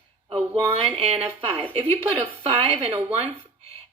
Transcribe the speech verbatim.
a one, and a five. If you put a five and a one